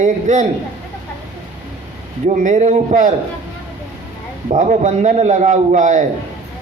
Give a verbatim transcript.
एक दिन जो मेरे ऊपर भवबंधन लगा हुआ है,